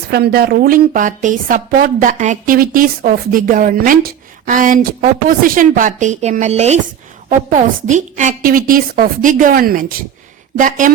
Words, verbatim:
from the ruling party support the activities of the government and opposition party M L As oppose the activities of the government. The